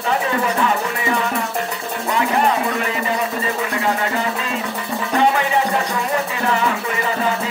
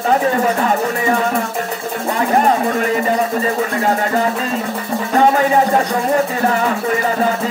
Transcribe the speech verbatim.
तुझे गुण गाना गाती